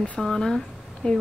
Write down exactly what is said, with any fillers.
fauna. Maybe